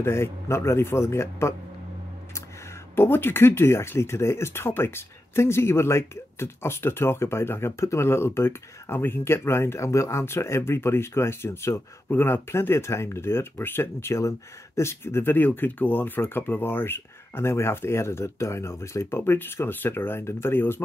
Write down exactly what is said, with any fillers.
today. Not ready for them yet, but but what you could do actually today is topics, things that you would like to, us to talk about. I can put them in a little book and we can get round and we'll answer everybody's questions. So we're going to have plenty of time to do it. We're sitting chilling. This the video could go on for a couple of hours and then we have to edit it down obviously, but we're just going to sit around and videos.